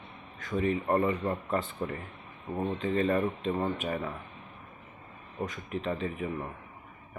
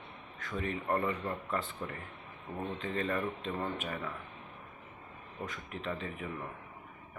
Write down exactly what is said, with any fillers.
শরীর অলস ভাব কাজ করে, ঘুমোতে গেলে আর উঠতে মন চায় না। ওষুধটি তাদের জন্য।